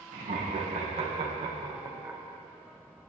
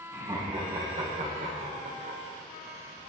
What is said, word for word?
(no speech)